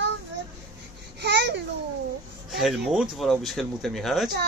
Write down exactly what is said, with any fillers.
Helmut, worauf ich Helmut Emihat?